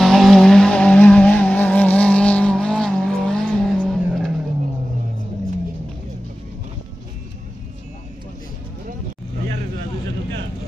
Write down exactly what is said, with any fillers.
(no speech)